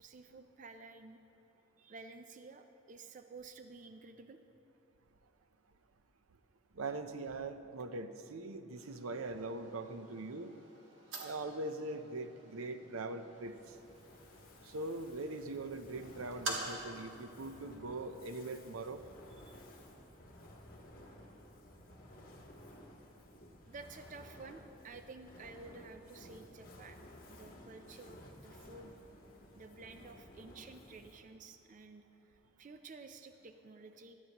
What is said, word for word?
Seafood paella in Valencia is supposed to be incredible. Valencia noted. See, this is why I love talking to you. I always uh, get great travel trips. So, where is your dream travel destination if you could go anywhere tomorrow? That's a tough one. I think I would have to say Japan. The culture, the food, the blend of ancient traditions and futuristic technology